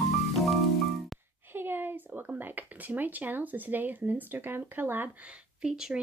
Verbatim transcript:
Hey guys, welcome back to my channel. So today is an Instagram collab featuring